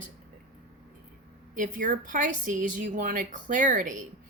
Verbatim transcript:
if you're Pisces, you wanted clarity.